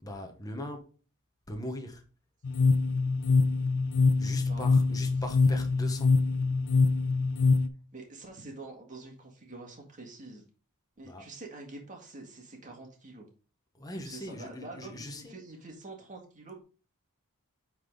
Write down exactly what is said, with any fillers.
bah, l'humain peut mourir. Juste par, juste par perte de sang. Mais ça, c'est dans, dans une configuration précise. Mais bah. tu sais, un guépard, c'est c'est- c'est quarante kilos. Ouais, je C'est sais, ça. je, Là, là, je, l'autre, je il sais. fait, il fait cent trente kilos.